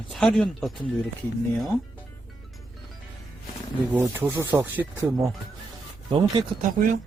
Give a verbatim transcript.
사륜 버튼도 이렇게 있네요. 그리고 조수석 시트 뭐 너무 깨끗하고요.